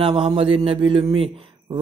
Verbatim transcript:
मोहम्मदिन नबील उम्मी